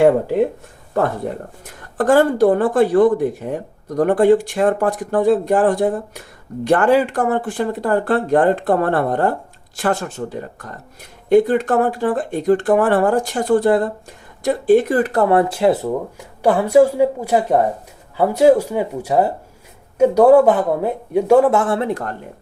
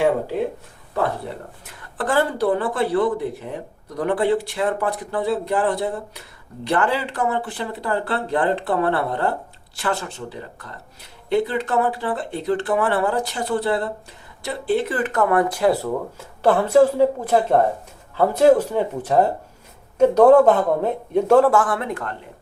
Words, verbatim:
छः बटे पाँच हो जाएगा। अगर हम दोनों का योग देखें तो दोनों का योग छः और पाँच कितना हो जाएगा, ग्यारह हो जाएगा। ग्यारह यूनिट का मान क्वेश्चन में कितना रखा है, ग्यारह यूनिट का मान हमारा छियासठ सौ दे रखा है। एक यूनिट का मान कितना होगा, एक यूनिट का मान हमारा छः सौ हो जाएगा। जब एक यूनिट का मान छः सौ तो हमसे उसने पूछा क्या है, हमसे उसने पूछा है कि दोनों भागों में, ये दोनों भाग हमें निकालने हैं।